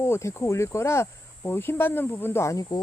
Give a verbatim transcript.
데크 올릴 거라 뭐 힘 받는 부분도 아니고